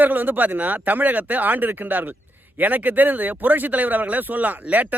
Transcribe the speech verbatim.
வந்து பார்த்தீங்கன்னா தமிழகத்தை ஆண்டு இருக்கின்றார்கள். எனக்கு தெரிந்து புரட்சி தலைவர் அவர்களை சொல்லலாம் லேட்டஸ்ட்